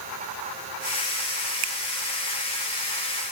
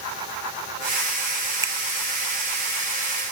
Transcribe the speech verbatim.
(no speech)